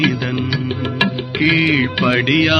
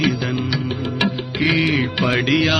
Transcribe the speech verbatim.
கீழ்ப்படியா